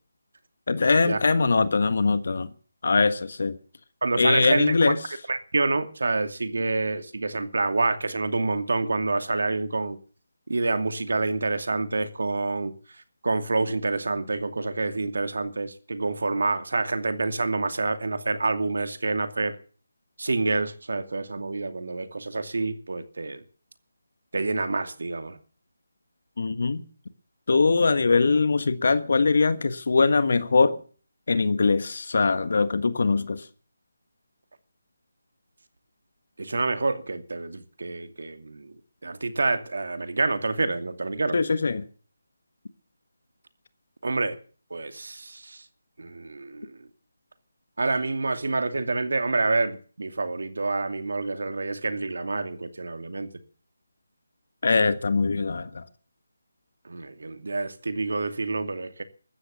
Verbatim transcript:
Es, Ya. es monótono, es monótono. A veces, sí. Cuando sale Y en gente como esta que te inglés, menciono, o sea, sí que, sí que es en plan, guau, es que se nota un montón cuando sale alguien con ideas musicales interesantes, con, con flows interesantes, con cosas que decir interesantes, que conforma, o sea, gente pensando más en hacer álbumes que en hacer singles, o sea, toda esa movida, cuando ves cosas así, pues te, te llena más, digamos. ujú. Tú a nivel musical, ¿cuál dirías que suena mejor en inglés? O sea, de lo que tú conozcas. Que suena mejor que, que, que, que artistas eh, americanos, ¿te refieres? Sí, Norteamericanos. sí, sí. Hombre, pues mm, ahora mismo, así más recientemente, hombre, a ver, mi favorito ahora mismo, el que es el rey, es Kendrick Lamar, incuestionablemente. Eh, está muy bien, la verdad. Hombre, que ya es típico decirlo, pero es que